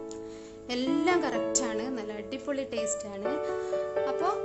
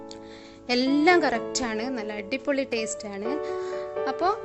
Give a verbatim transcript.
എല്ലാം കറക്റ്റാണ്, നല്ല അടിപൊളി ടേസ്റ്റാണ്. അപ്പോൾ